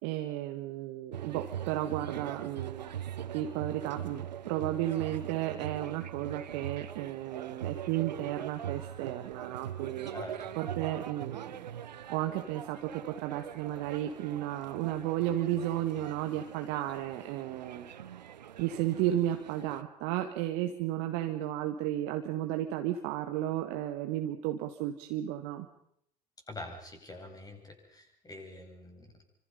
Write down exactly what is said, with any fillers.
Ehm, boh, però guarda, mhmm, ti dico la verità, mhmm, probabilmente è una cosa che, ehm, è più interna che esterna, no, quindi forse, mhmm, ho anche pensato che potrebbe essere magari una una voglia, un bisogno, no, di appagare, ehm, di sentirmi appagata e s non avendo altri altre modalità di farlo, ehm, mi butto un po' sul cibo, no? Ah beh, sì chiaramente. Ehm